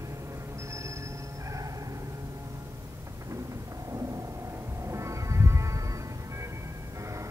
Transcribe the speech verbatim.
(no speech)